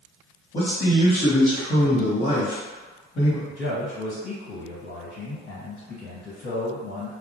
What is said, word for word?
What's the use of his coming to life when he... The judge was equally obliging and began to fill one